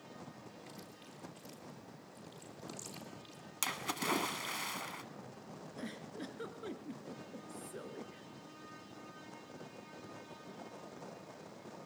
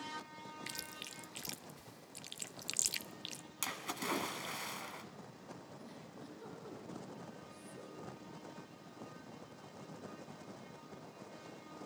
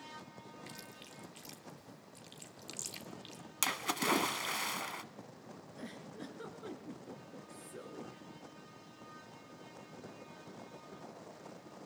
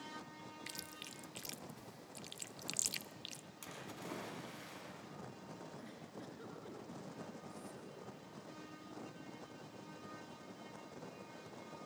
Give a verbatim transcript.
(no speech)